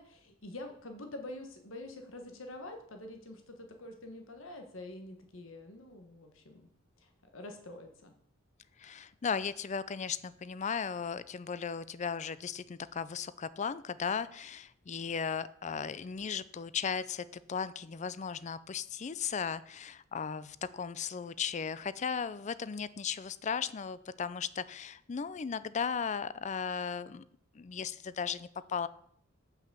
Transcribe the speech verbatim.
И я как будто боюсь, боюсь их разочаровать, подарить им что-то такое, что им не понравится, и они такие, ну, в общем, расстроятся. Да, я тебя, конечно, понимаю, тем более у тебя уже действительно такая высокая планка, да, и э, ниже, получается, этой планки невозможно опуститься а, в таком случае, хотя в этом нет ничего страшного, потому что, ну, иногда, э, м, если ты даже не попала